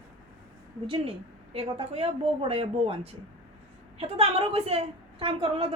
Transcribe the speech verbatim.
বুঝছেন নি? এ কথা কইয়া বউ পড়াইয়া বউ আনছে। হেতো তো আমারও কইছে কাম করো না